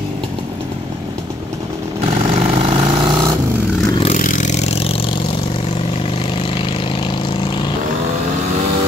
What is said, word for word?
(no speech)